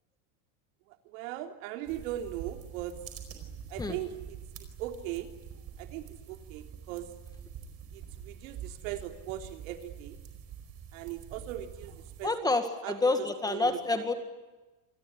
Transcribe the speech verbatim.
Wh- Well, I really don't know, but I think it's it's okay. I think it's okay because it reduces the stress of washing every day, and it also reduces the stress What of of having those just that are one not liquid. able?